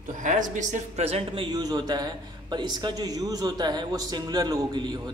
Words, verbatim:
तो हैज़ भी सिर्फ प्रेजेंट में यूज़ होता है, पर इसका जो यूज़ होता है वो सिंगुलर लोगों के लिए होता है।